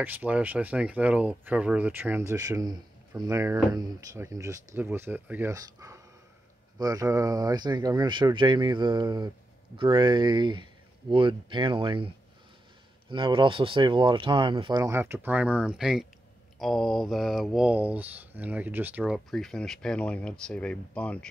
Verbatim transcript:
backsplash, I think that'll cover the transition from there, and I can just live with it, I guess. But uh, I think I'm going to show Jamie the gray wood paneling, and that would also save a lot of time if I don't have to primer and paint all the walls, and I could just throw up pre-finished paneling. That'd save a bunch.